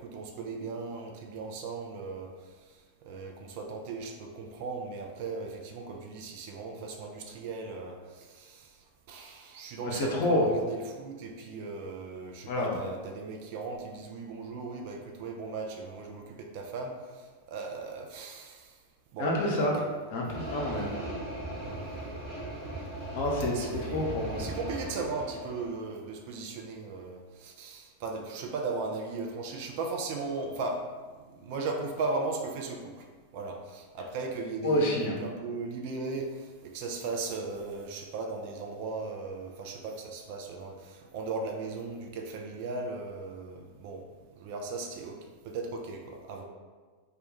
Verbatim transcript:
Quand on se connaît bien, on tripe bien ensemble, euh, qu'on soit tenté, je peux comprendre, mais après, effectivement, comme tu dis, si c'est vraiment de façon industrielle, euh, je suis dans le salon pour regarder le foot, et puis euh, je sais voilà. pas, t'as, t'as des mecs qui rentrent, ils me disent oui, bonjour, oui, bah écoute, ouais, bon match, moi je vais m'occuper de ta femme. Euh, bon, un peu ça, un peu ça, ouais. Non, c'est, c'est trop pour moi. C'est compliqué de savoir un petit peu, de se positionner. Euh, enfin, de, je sais pas, d'avoir un avis tranché. Je suis pas forcément. Enfin, moi, j'approuve pas vraiment ce que fait ce couple. Voilà. Après, qu'il y ait des couples un peu libérés et que ça se fasse, euh, je sais pas, dans des endroits. Euh, enfin, je sais pas, que ça se fasse euh, en dehors de la maison, du cadre familial. Euh, bon, je veux dire, ça, c'était okay. Peut-être ok, quoi, avant.